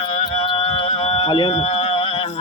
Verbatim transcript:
Kalian